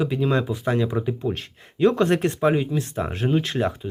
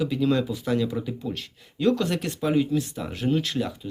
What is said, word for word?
піднімає повстання проти Польщі. Його козаки спалюють міста, женуть шляхту.